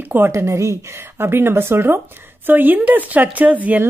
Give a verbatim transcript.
Quaternary அப்படின்னு நம்ம சொல்றோம். ஸோ இந்த ஸ்ட்ரக்சர்ஸ் எல்லாம்